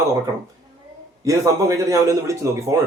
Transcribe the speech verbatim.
തുറക്കണം. ഈ ഒരു സംഭവം കഴിഞ്ഞിട്ട് ഞാൻ അവനൊന്ന് വിളിച്ചു നോക്കി, ഫോൺ